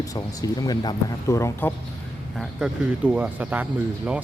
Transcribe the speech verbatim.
สองสีน้ำเงินดำนะครับตัวรองท็อปนะก็คือตัวสตาร์ทมือล้อ